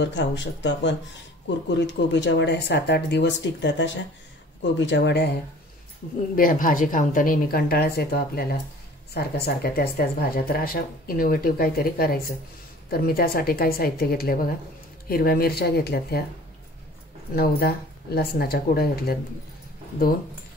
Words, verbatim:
खाऊ शकतो आपण. कुरकुरीत कोबीच्या वड्या सात आठ दिवस टिकतात अशा कोबीच्या वड्या आहे. भाजी खाऊन तर नेहमी कंटाळाच येतो आपल्याला, सारख्या सारख्या त्याच त्याच भाज्या. तर अशा इनोव्हेटिव्ह काहीतरी करायचं. तर मी त्यासाठी काही साहित्य घेतले बघा. हिरव्या मिरच्या घेतल्यात ह्या नऊ दहा, लसणाच्या कुड्या घेतल्यात दोन,